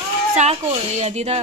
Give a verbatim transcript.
ಸಾಕು ಅದಿದ